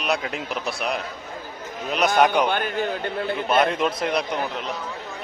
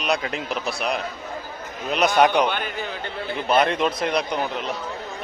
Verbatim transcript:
ಎಲ್ಲ cutting purpose ಇವೆಲ್ಲ ಸಾಕವು. ಇದು ಭಾರಿ ದೊಡ್ಡ ಸೈಜ್ ಆಗ್ತಾವ ನೋಡ್ರಿ ಎಲ್ಲ.